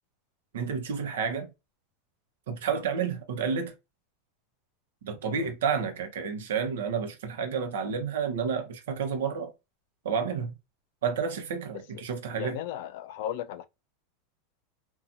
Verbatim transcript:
ان انت بتشوف الحاجه فبتحاول تعملها او تقلدها. ده الطبيعي بتاعنا ك... كانسان. انا بشوف الحاجه بتعلمها، ان انا بشوفها كذا مره فبعملها. فانت نفس الفكره، بس انت شفت يعني حاجه. انا هقول لك على